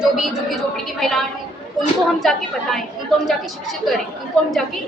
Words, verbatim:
जो भी झुग्गी झोपड़ी की महिलाएं हैं उनको हम जाके बताएं, उनको हम जाके शिक्षित करें, उनको हम जाके